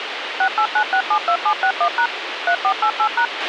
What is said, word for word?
(no speech)